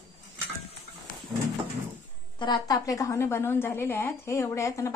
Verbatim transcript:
तर आता आपले घावणे बनवून झालेले आहेत. हे एवढे आहेत.